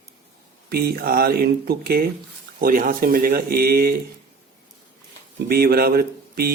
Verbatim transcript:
P R into के, और यहाँ से मिलेगा ए बी बराबर